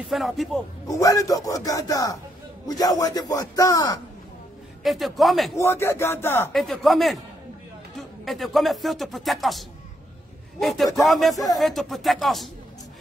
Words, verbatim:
defend our people. We're willing to go Uganda. We just waiting for time. If the government, we'll get Uganda. If the government, if the government fail to protect us, we'll if the government fail to protect us,